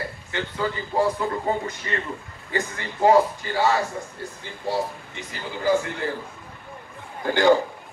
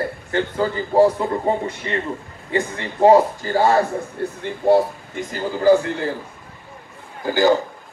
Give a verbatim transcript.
redução de impostos sobre o combustível, esses impostos, tirar essas, esses impostos em cima do brasileiro. Entendeu?